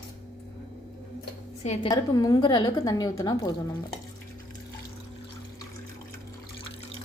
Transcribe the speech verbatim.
சேர்த்து பருப்பு முங்குற அளவுக்கு தண்ணி ஊற்றினா போதும். நம்ம